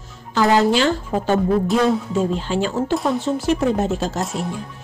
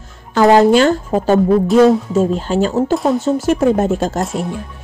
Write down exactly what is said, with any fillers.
Awalnya, foto bugil Dewi hanya untuk konsumsi pribadi kekasihnya.